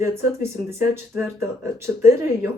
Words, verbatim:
дев'ятсот вісімдесят чотири його